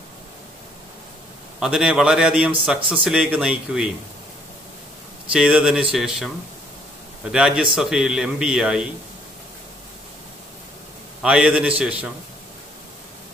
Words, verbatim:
അതിനെ വളരെയധികം സക്സസിലേക്ക് നയിക്കുകയും ചെയ്തതിന് ശേഷം രാജ്യസഭയിൽ എം പി ആയി ആയതിനു ശേഷം